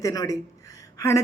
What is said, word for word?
ನೋಡಿ. ಹಣ